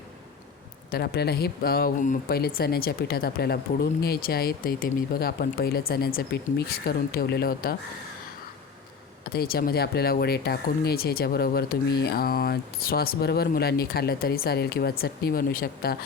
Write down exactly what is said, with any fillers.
तर आपल्याला हे पहिले चण्याच्या पिठात आपल्याला बुडवून घ्यायचे आहेत. तर इथे मी बघा आपण पहिलं चण्याचं पीठ मिक्स करून ठेवलेलं होतं. आता याच्यामध्ये आपल्याला वडे टाकून घ्यायचे. याच्याबरोबर तुम्ही सॉसबरोबर मुलांनी खाल्लं तरी चालेल किंवा चटणी बनवू शकता.